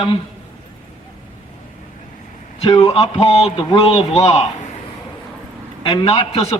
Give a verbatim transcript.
to uphold the rule of law and not to support